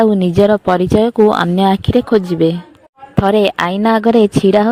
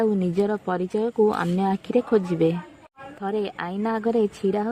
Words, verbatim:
ଆଉ ନିଜର ପରିଚୟକୁ ଅନ୍ୟ ଆଖିରେ ଖୋଜିବେ। ଥରେ ଆଇନା ଆଗରେ ଛିଡ଼ା